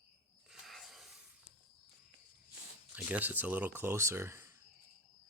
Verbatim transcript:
I guess it's a little closer.